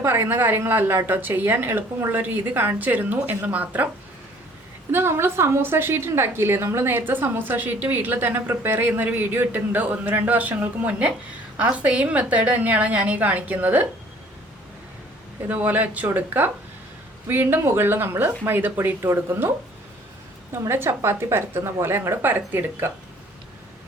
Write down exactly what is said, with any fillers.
പറയുന്ന കാര്യങ്ങളല്ല കേട്ടോ, ചെയ്യാൻ എളുപ്പമുള്ള രീതി കാണിച്ചു തരുന്നു എന്ന് മാത്രം. ഇത് നമ്മൾ സമൂസ ഷീറ്റ് ഉണ്ടാക്കിയില്ലേ, നമ്മൾ നേരത്തെ സമൂസ ഷീറ്റ് വീട്ടിൽ തന്നെ പ്രിപ്പയർ ചെയ്യുന്നൊരു വീഡിയോ ഇട്ടിട്ടുണ്ട് ഒന്ന് രണ്ട് വർഷങ്ങൾക്ക് മുന്നേ. ആ സെയിം മെത്തേഡ് തന്നെയാണ് ഞാൻ ഈ കാണിക്കുന്നത്. ഇതുപോലെ വെച്ച് കൊടുക്കുക. വീണ്ടും മുകളിൽ നമ്മൾ മൈദപ്പൊടി ഇട്ട് കൊടുക്കുന്നു. നമ്മുടെ ചപ്പാത്തി പരത്തുന്ന പോലെ അങ്ങോട്ട് പരത്തിയെടുക്കുക.